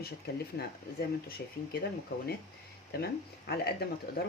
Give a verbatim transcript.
مش هتكلفنا زي ما انتم شايفين كده المكونات، تمام، على قد ما تقدروا